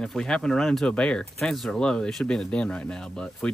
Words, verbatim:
If we happen to run into a bear, chances are low they should be in a den right now, but if we